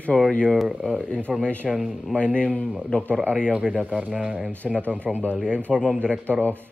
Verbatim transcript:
For your uh, information, my name Doctor Arya Vedakarna. I'm senator from Bali. I'm former director of